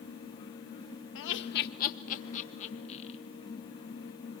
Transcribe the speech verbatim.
(no speech)